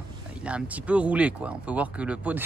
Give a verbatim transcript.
il a un petit peu roulé quoi. On peut voir que le pot